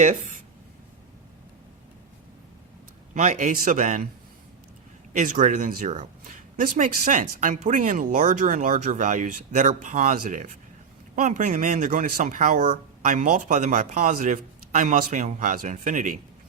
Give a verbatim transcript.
if my a sub n is greater than zero. This makes sense. I'm putting in larger and larger values that are positive. While I'm putting them in, they're going to some power. I multiply them by positive. I must be on positive infinity.